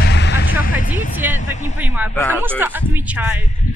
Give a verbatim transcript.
А что ходите, я так не понимаю, потому да, что есть... отмечают.